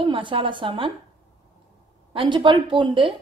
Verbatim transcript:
மசாலா சாமான், அஞ்சு பல் பூண்டு,